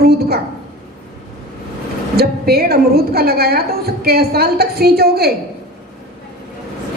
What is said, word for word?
अमरूद का, जब पेड़ अमरूद का लगाया तो उसे कैसे साल तक सींचोगे?